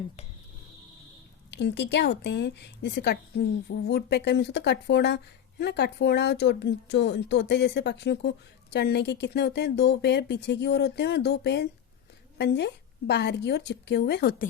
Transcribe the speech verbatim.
इनके क्या होते हैं, जैसे कट वुड पेकर में होता कटफोड़ा है ना, कटफोड़ा और चो, चो, तोते जैसे पक्षियों को चढ़ने के कितने होते हैं, दो पैर पीछे की ओर होते हैं और दो पैर पंजे बाहर की ओर चिपके हुए होते हैं।